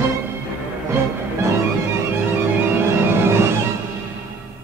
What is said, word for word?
(no speech)